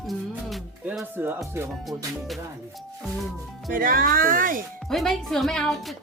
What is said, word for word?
อืมเดี๋ยวเราเสือเอาเสือมาปูตรงนี้ก็ได้เออไม่ได้เฮ้ยไม่เสือไม่เอา